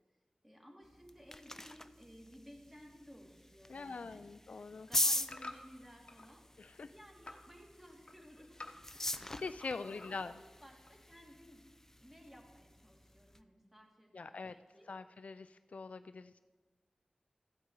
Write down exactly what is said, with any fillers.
E, ama şimdi evde e, bir beklenti de oluşuyor. Ya, doğru. Daha yemeliler falan. Yani yapmayı çalışıyorum. Bir de şey olur illa. Başta kendime yapmaya çalışıyorum. Hani misafir Ya evet, misafire riskli olabilir.